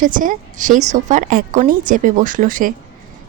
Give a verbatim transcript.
এসেছে সেই সোফার এক কোণেই চেপে বসলো সে।